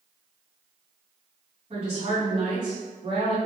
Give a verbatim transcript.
For disheartened knights, Rally